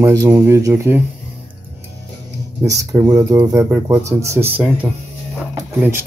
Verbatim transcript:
Mais um vídeo aqui desse carburador Weber quatrocentos e sessenta. O cliente